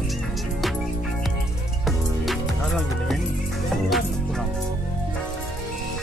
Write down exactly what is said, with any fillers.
Herhangi bir